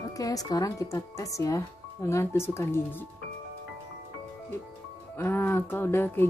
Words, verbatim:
Oke, sekarang kita tes ya dengan tusukan gigi. Nah, kalau udah kayak